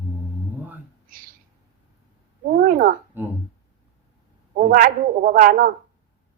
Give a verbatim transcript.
โอ้ยอุ้ยเนาะอืมโอบาอยู่โอบาเนาะ